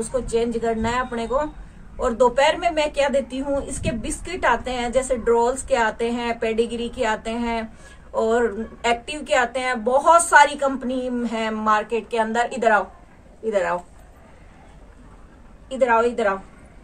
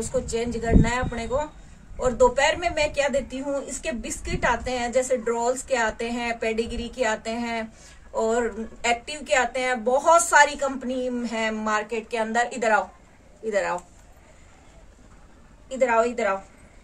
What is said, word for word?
उसको चेंज करना है अपने को। और दोपहर में मैं क्या देती हूँ, इसके बिस्किट आते हैं, जैसे ड्रॉल्स के आते हैं, पेडिग्री के आते हैं और एक्टिव के आते हैं, बहुत सारी कंपनी है मार्केट के अंदर। इधर आओ, इधर आओ, इधर आओ, इधर आओ।